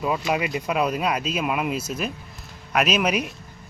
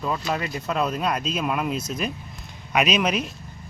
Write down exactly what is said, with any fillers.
டோட்டலாகவே டிஃபர் ஆகுதுங்க, அதிக மனம் வீசுது. அதே மாதிரி